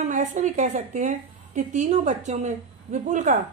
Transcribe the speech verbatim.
हम ऐसे भी कह सकते हैं कि तीनों बच्चों में विपुल का